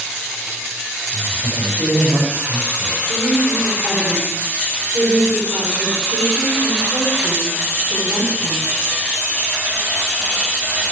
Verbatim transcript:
Thank you.